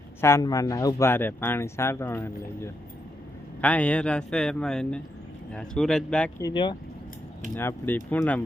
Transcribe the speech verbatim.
સાનમાં ના ઉભા રે પાણી સારો એટલે જો કાંઈ હેરા છે એમાં એને સૂરજ બાકી જો અને આપણી પૂનમ